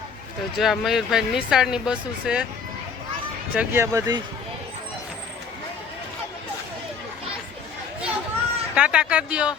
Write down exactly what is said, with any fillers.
તો જો આ મયુરભાઈ નિશાળની બસો છે, જગ્યા બધી. ટાટા કરી દો.